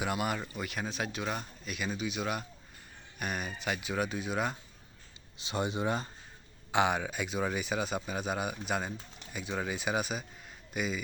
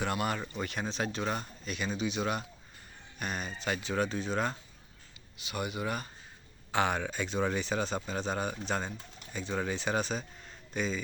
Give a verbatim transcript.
তো আমার ওইখানে চার জোড়া, এখানে দুই জোড়া, চার জোড়া দুই জোড়া ছয় জোড়া, আর এক জোড়া রেসার আছে। আপনারা যারা জানেন এক জোড়া রেসার আছে। তো